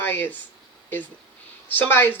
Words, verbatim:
is is somebody's